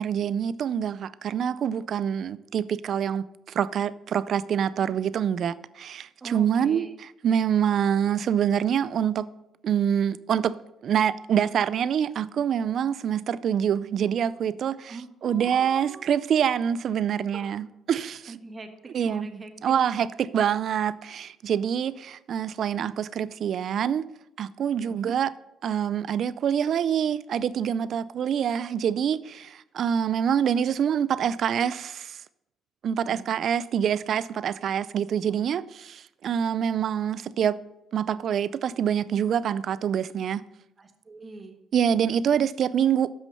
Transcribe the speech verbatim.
Ngerjainnya itu enggak, Kak, karena aku bukan tipikal yang proka prokrastinator begitu, enggak. Cuman Oke. memang sebenarnya untuk, mmm, untuk na dasarnya nih aku memang semester tujuh. Jadi aku itu udah Oh. skripsian sebenarnya. Lagi hektik nih, Iya. lagi hektik. Wah, hektik banget. Jadi, eee, selain aku skripsian, aku Mhm. juga, mmm, ada kuliah lagi, ada tiga mata kuliah. Jadi, eee, memang dan itu semua empat SKS, empat SKS, tiga SKS, empat SKS gitu. Jadinya, eee, memang setiap mata kuliah itu pasti banyak juga kan, Kak, tugasnya. Pasti. Iya, dan itu ada setiap minggu.